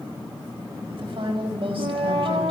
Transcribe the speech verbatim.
The final most urgent